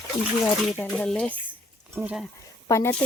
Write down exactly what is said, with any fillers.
ही वाली मिरा पाण्यात